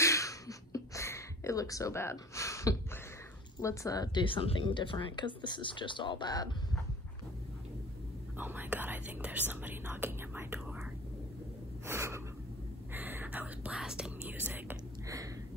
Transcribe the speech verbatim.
It looks so bad. Let's uh, do something different because this is just all bad. Oh my god, I think there's somebody knocking at my door. I was blasting music.